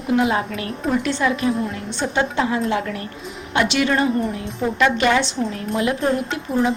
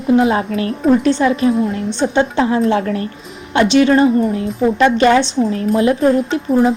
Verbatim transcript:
न लागणे, उलटीसारखे होणे, सतत तहान लागणे, अजीर्ण होणे, पोटात गॅस होणे, मलप्रवृत्ती पूर्ण